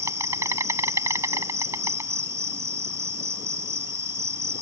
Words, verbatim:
(no speech)